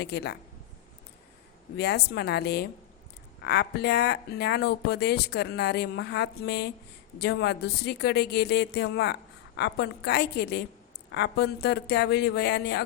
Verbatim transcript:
केला. व्यास म्हणाले, आपल्या ज्ञानोपदेश करणारे महात्मे जेव्हा दुसरीकडे गेले तेव्हा आपण काय केले? आपण तर त्यावेळी वयाने